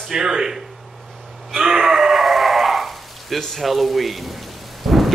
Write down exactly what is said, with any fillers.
scary. This Halloween,